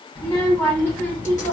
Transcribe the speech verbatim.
No one